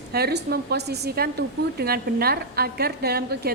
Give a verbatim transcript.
harus memposisikan tubuh dengan benar agar dalam kegiatan